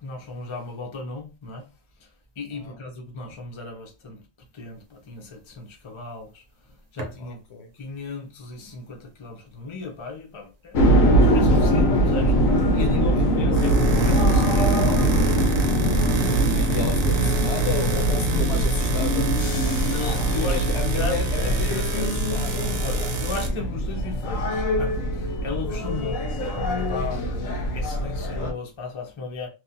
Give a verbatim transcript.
nós fomos dar uma volta nu, não é? E, e por Ah, acaso o que nós fomos era bastante potente, pá, tinha setecentos cavalos, já tinha ok. quinhentos e cinquenta quilómetros de autonomia, pá, e, pá, é, é suficiente, percebes? E a nível de potência, E ela ficou impressionada ou ou ficou mais assustada? eu acho que A a minha mulher, a mulher mulher, fica assustada. eu acho que temos os dois efeitos. Ela gostou muito, é silencioso, passa, passa uma viagem.